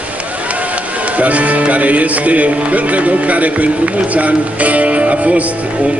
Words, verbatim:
care este cântecul care pentru mulți ani a fost un